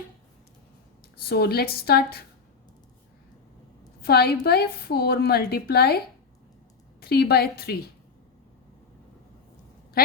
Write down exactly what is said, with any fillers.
So let's start. five by four multiply three by three.